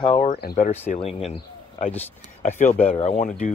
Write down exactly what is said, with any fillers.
power and better sealing, and I just I feel better. I want to do